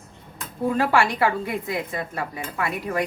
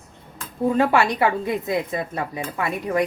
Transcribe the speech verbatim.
पूर्ण पाणी काढून घ्यायचं याच्यातलं, आपल्याला पाणी ठेवायचं